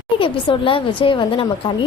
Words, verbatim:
எபிசோடில் விஜய் வந்து நம்ம கண்ணில்